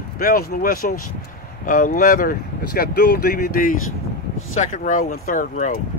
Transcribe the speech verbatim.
bells and the whistles, uh, leather. It's got dual D V Ds, second row and third row.